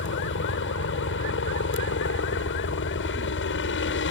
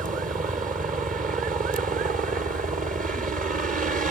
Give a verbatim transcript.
(no speech)